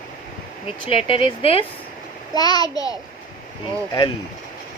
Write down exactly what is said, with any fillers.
Which letter is this? Letter. L.